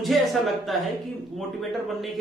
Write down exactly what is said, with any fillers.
मुझे ऐसा लगता है कि मोटिवेटर बनने के